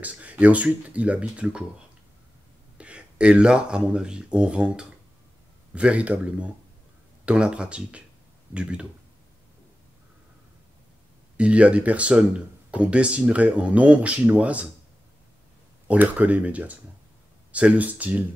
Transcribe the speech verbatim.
Et ensuite, il habite le corps. Et là, à mon avis, on rentre véritablement dans la pratique du Budo. Il y a des personnes qu'on dessinerait en ombre chinoise, on les reconnaît immédiatement. C'est le style